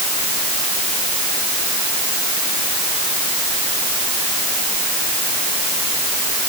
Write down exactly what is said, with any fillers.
(no speech)